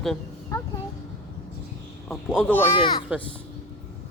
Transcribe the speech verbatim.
Okay. I'll put all the white hairs first.